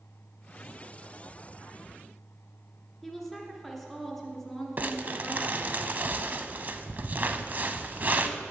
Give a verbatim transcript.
He will sacrifice all to his long-term survival.